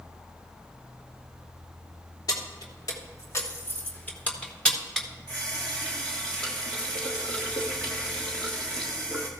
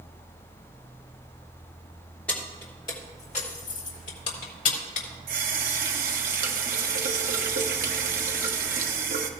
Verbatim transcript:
(no speech)